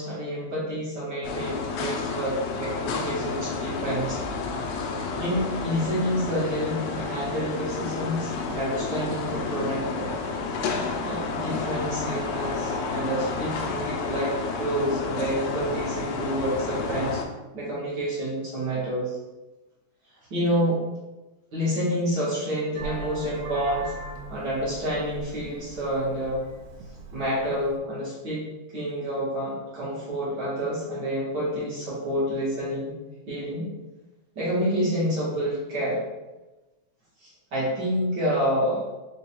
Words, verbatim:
Study empathy, surveying ways for engagement friends. In listening surveillance analytical systems, understanding the different signals and the speaking like flows the empathy improve acceptance, the communication some matters. You know, listening strength, emotion bonds, and understanding feels and uh, matter, and speaking uh, com- comfort others, and empathy support listening, healing. The communication is a build care. I think uh,